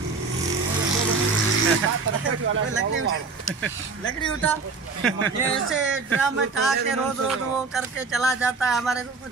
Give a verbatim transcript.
लकड़ी उठा, ये ऐसे ड्राम में ठा के रोज रोज वो करके चला जाता है, हमारे को कुछ